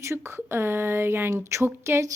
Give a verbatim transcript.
buçuk e, yani çok geç.